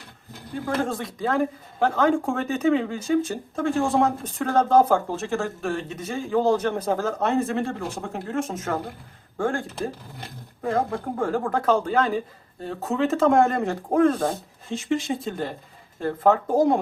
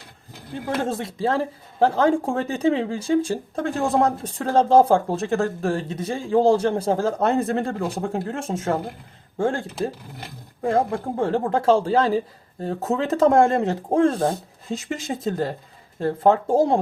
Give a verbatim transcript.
Bir böyle hızlı gitti. Yani ben aynı kuvvetle itemeyebileceğim için tabii ki o zaman süreler daha farklı olacak ya da gideceği yol alacağı mesafeler aynı zeminde bile olsa, bakın görüyorsunuz şu anda böyle gitti veya bakın böyle burada kaldı. Yani e, kuvveti tam ayarlayamayacaktık. O yüzden hiçbir şekilde e, farklı olmaması